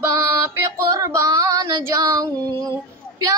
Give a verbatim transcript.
बाँ पे कुर्बान जाऊं।